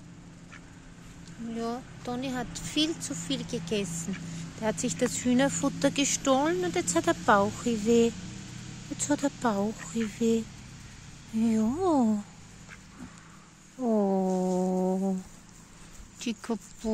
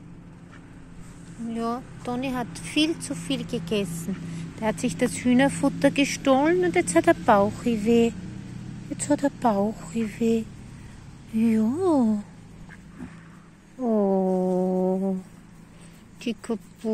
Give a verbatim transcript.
Ja, Toni hat viel zu viel gegessen. Der hat sich das Hühnerfutter gestohlen und jetzt hat er Bauchweh. Jetzt hat er Bauchweh. Ja. Oh, die Kapuze.